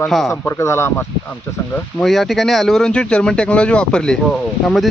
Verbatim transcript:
संपर्क झाला आमच्या संघ. मग या ठिकाणी ॲल्युरोनची जर्मन टेक्नॉलॉजी वापरली. त्यामध्ये